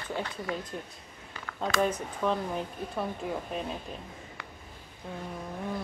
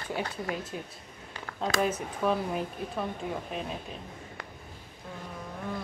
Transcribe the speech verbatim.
to activate it, otherwise it won't make it won't do anything. Mm.